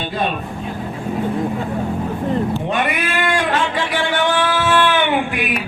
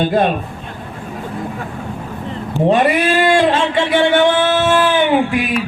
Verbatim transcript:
Gulf. Warir angkat gawang.